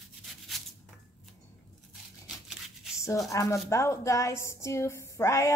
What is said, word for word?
So I'm about, guys, to fry